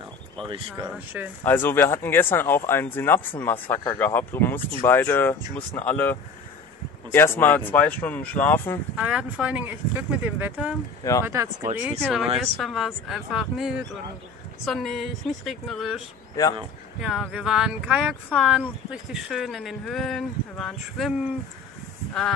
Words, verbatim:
Ja, war richtig geil. Ja, schön. Also wir hatten gestern auch ein Synapsenmassaker gehabt und mussten beide, mussten alle erstmal zwei Stunden schlafen. Aber wir hatten vor allen Dingen echt Glück mit dem Wetter. Ja. Heute hat es geregnet, so aber nice. Gestern war es einfach mild und sonnig, nicht regnerisch. Ja. Ja, wir waren Kajak fahren, richtig schön in den Höhlen. Wir waren schwimmen.